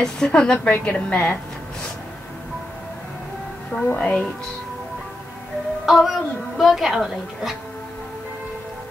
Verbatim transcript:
Still, I'm not very good at math. Four, eight. Oh, we'll work it out later.